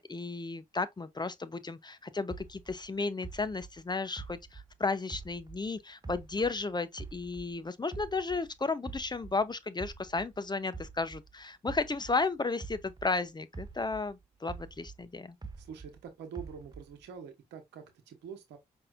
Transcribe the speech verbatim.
И так мы просто будем хотя бы какие-то семейные ценности, знаешь, хоть в праздничные дни поддерживать. И, возможно, даже в скором будущем бабушка, дедушка сами позвонят и скажут: "Мы хотим с вами провести этот праздник". Это была бы отличная идея. Слушай, это так по-доброму прозвучало и так как-то тепло стало.